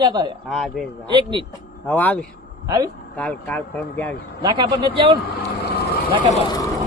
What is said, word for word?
હા બે એક મિનિટ હવે આવીશ આવીશ કાલ કાલ પરમ આવીશ નાખા પર નથી આવવાનું નાખા પર